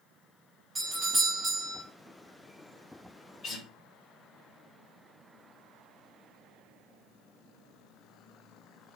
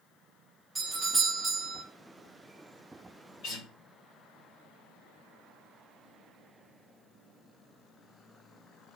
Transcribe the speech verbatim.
(no speech)